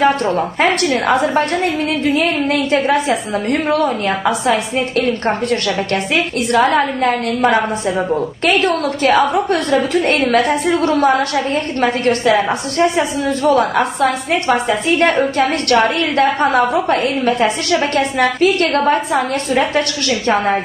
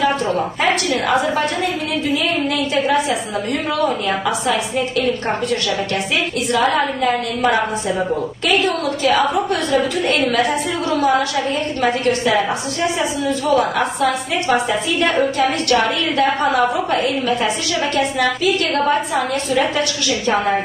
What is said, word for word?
teatr olan. Həmçinin Azərbaycan elminin dünya elminə inteqrasiyasında mühüm rol oynayan Asayisnet elm kompüter şəbəkəsi İsrail alimlərinin marağına səbəb olub. Qeyd olunub ki, Avropa üzrə bütün elm və təhsil qurumlarına şəbəkə xidməti göstərən asosiasiyasının üzvü olan Asayisnet vasitəsilə ölkəmiz cari ildə Pan-Avropa elm və təhsil şəbəkəsinə bir giqabayt saniyə sürətlə çıxış imkanı əldə